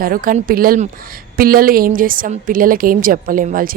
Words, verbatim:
కానీ పిల్లలు పిల్లలు ఏం చేస్తాం, పిల్లలకి ఏం చెప్పలేం. వాళ్ళు